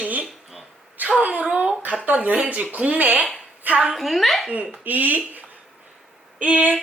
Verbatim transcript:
어. 처음으로 갔던 여행지 국내 삼 국내? 응 이 일